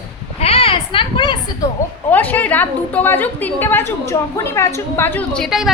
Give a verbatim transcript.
হ্যাঁ স্নান করে আসছে তো ও সেই রাত দুটো বাজুক তিনটে বাজুক যখনই বাজুক বাজুক যেটাই